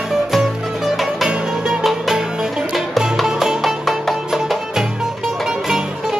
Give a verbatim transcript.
(no speech)